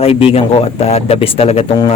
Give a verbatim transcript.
kaibigan ko at uh, the best talaga tong uh,